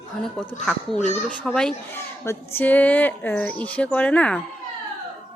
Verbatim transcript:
ওখানে কত ঠাকুর, এগুলো সবাই হচ্ছে ইসে করে না,